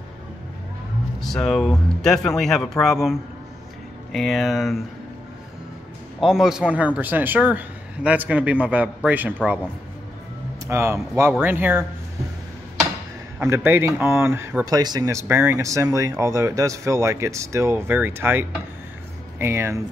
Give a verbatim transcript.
So definitely have a problem, and almost one hundred percent sure that's going to be my vibration problem. Um, while we're in here, I'm debating on replacing this bearing assembly, although it does feel like it's still very tight, and